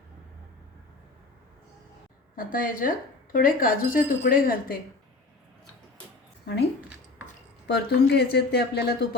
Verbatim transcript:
आता याच्यात थोडे काजूचे तुकडे घालते आणि परतून घ्यायचे ते आपल्याला तुपात